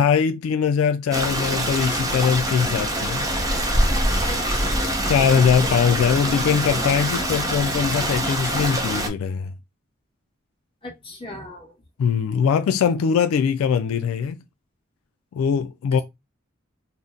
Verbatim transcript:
ढाई तीन हजार चार हजार पर इसी तरह के हिसाब से चार हजार पाँच हजार वो डिपेंड करता है कि कौन कौन कौन सा पैकेज उसमें इंक्लूडेड है। अच्छा। हम्म वहां पे संतूरा देवी का मंदिर है एक, वो बहुत